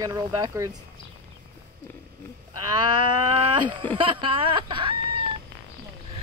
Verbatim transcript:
Gonna roll backwards. Ah!